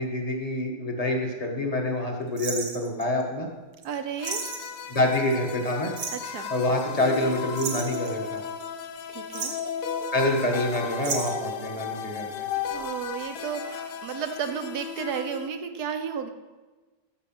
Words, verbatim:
दीदी की विदाई मिस कर दी, मैंने वहाँ से बोरिया बिस्तर उठाया अपना। अरे! दादी के घर पे था मैं अच्छा। और वहाँ से चार किलोमीटर दूर नानी का घर था। ठीक है। पैदल-पैदल मैं जो है वहाँ पहुँच गया नानी के घर पे। ओह! ये तो मतलब सब लोग देखते रह गए होंगे कि क्या ही हो